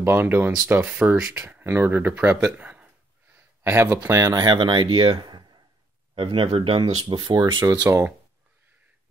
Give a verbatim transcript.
Bondo and stuff first in order to prep it. I have a plan, I have an idea. I've never done this before, so it's all